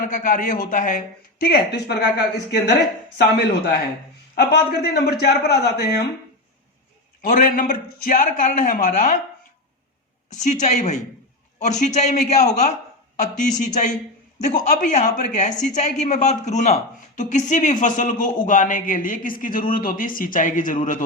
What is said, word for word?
का कार्य होता है, ठीक है, तो इस प्रकार का इसके अंदर शामिल होता है। अब बात करते हैं नंबर चार पर आ जाते हैं हम, और नंबर चार कारण है हमारा सिंचाई भाई, और सिंचाई में क्या होगा, अति सिंचाई। देखो अब यहां पर क्या है, सिंचाई की मैं बात करूं ना तो किसी भी फसल को उगाने के लिए किसकी जरूरत होती है, सिंचाई की जरूरत होती है।